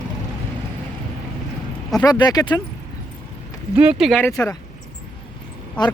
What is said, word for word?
আপনারা দেখেছেন দু একটি গাড়ি ছাড়া আর